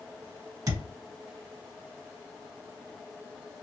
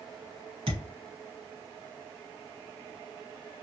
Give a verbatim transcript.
(no speech)